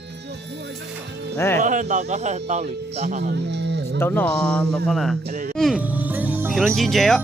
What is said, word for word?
Đây. Tao có tao lụt tao. Tao nó nó con à. Ừ. Khi lên chín chế á.